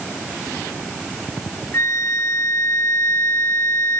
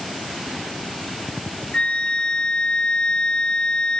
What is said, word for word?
(no speech)